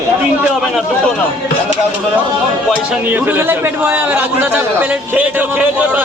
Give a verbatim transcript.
তিনটে হবে না, দুটো না, পয়সা নিয়ে ফেলেছে।